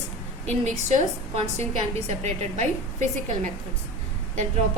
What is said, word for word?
In mixtures, constant can be separated by physical methods. Then proper